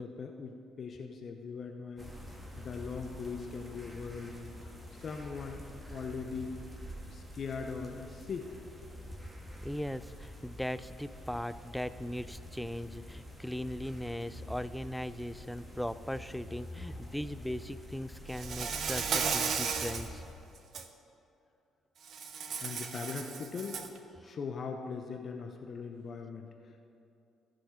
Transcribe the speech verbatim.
with patience everyone while the long cruise can be over. Someone already scared or sick. Yes, that's the part that needs change. Cleanliness, organization, proper seating, these basic things can make such a big difference. And the private hospital show how pleasant and hospitable environment